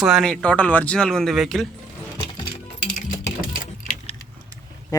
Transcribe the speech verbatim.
కానీ total original ఉంది vehicle.